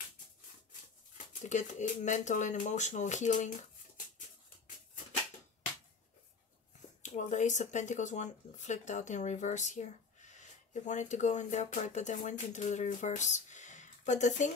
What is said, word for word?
to get mental and emotional healing. Well, the Ace of Pentacles one flipped out in reverse here. It wanted to go in the upright, but then went into the reverse. But the thing